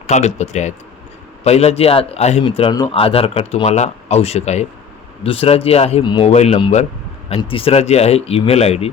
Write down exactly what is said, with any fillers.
कागदपत्रे आहेत. पहिला जे आहे मित्रांनो आधार कार्ड तुम्हाला आवश्यक आहे. दुसरा जे आहे मोबाईल नंबर आणि तिसरा जे आहे ईमेल आय डी.